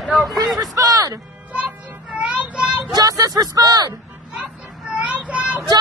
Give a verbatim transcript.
No, please respond. Justice for A J. Justice for Spud.